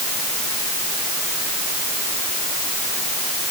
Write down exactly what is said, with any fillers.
(no speech)